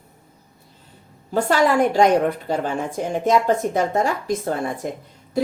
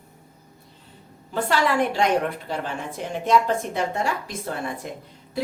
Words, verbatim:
મસાલાને dry roast કરવાના છે અને ત્યાર પછી તરતરા પીસવાના છે.